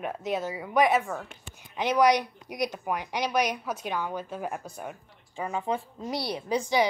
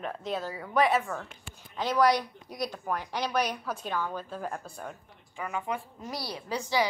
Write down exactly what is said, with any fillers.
the other, whatever. Anyway, you get the point. Anyway, let's get on with the episode. Starting off with me, Mister